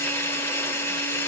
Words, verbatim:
(no speech)